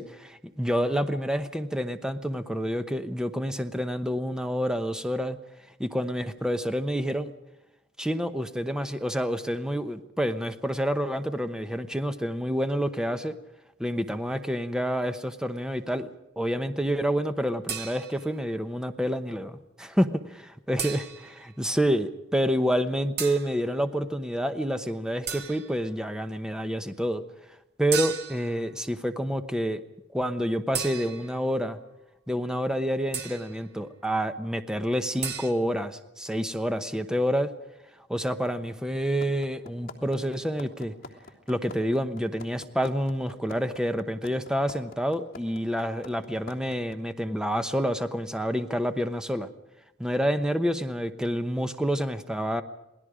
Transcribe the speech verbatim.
Yo la primera vez que entrené tanto, me acuerdo yo que yo comencé entrenando una hora, dos horas, y cuando mis profesores me dijeron, Chino, usted es demasiado, o sea, usted es muy, pues no es por ser arrogante, pero me dijeron, Chino, usted es muy bueno en lo que hace, lo invitamos a que venga a estos torneos y tal. Obviamente yo era bueno, pero la primera vez que fui me dieron una pela ni le doy. Sí, pero igualmente me dieron la oportunidad y la segunda vez que fui, pues ya gané medallas y todo. Pero eh, sí fue como que cuando yo pasé de una hora, de una hora diaria de entrenamiento a meterle cinco horas, seis horas, siete horas, o sea, para mí fue un proceso en el que, lo que te digo, yo tenía espasmos musculares que de repente yo estaba sentado y la, la pierna me, me temblaba sola, o sea, comenzaba a brincar la pierna sola. No era de nervios, sino de que el músculo se me estaba